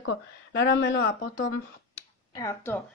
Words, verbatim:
jako na rameno a potom já to